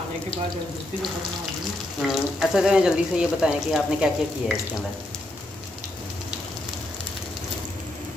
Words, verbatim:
आने के बाद जबरदस्ती तो करना होगी। अच्छा चलें जल्दी से ये बताएं कि आपने क्या क्या किया है इसके अंदर।